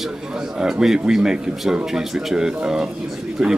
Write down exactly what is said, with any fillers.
Uh, we, we make observatories which are, are pretty